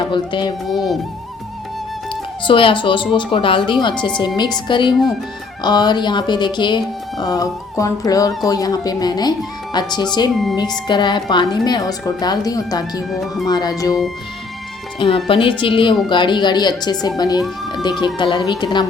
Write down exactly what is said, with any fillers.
बोलते हैं वो सोया सॉस, वो उसको डाल दी हूँ, अच्छे से मिक्स करी हूँ। और यहाँ पे देखिए कॉर्नफ्लोर को यहाँ पे मैंने अच्छे से मिक्स करा है पानी में और उसको डाल दी हूँ ताकि वो हमारा जो पनीर चिल्ली है वो गाढ़ी गाढ़ी अच्छे से बने। देखिए कलर भी कितना